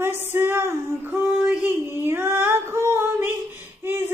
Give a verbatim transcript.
बस आँखों ही आँखों में